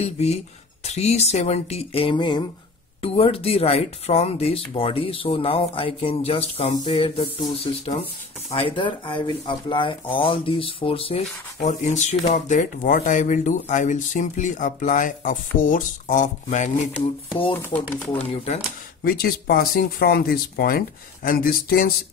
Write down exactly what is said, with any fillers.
will be three seventy millimeters toward the right from this body. So now I can just compare the two systems. Either I will apply all these forces, or instead of that what I will do, I will simply apply a force of magnitude four hundred forty-four Newton which is passing from this point, and distance